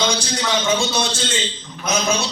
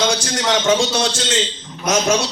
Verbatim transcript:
వచ్చింది, మన ప్రభుత్వం వచ్చింది, మన ప్రభుత్వం